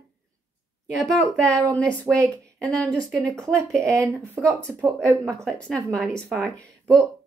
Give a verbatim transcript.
yeah, about there on this wig, and then I'm just going to clip it in. I forgot to put open my clips, never mind, it's fine. But